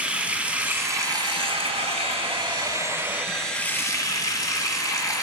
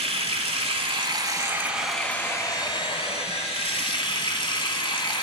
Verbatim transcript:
(no speech)